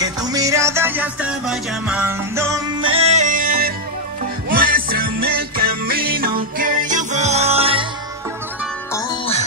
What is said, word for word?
Que tu mirada ya estaba llamándome. Muéstrame el camino que yo voy.